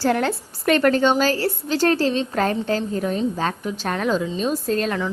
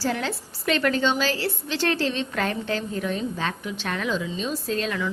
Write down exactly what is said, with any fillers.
சேனலை சப்ஸ்கிரைப் பண்ணிக்கோங்க. Is Vijay TV prime time heroine back to channel ஒரு நியூ சீரியல் அனௌன்ஸ்